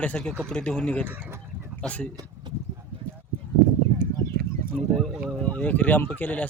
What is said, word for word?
सारखे कपडे धुवून निघत असे. आणि एक रॅम्प केलेले असतात.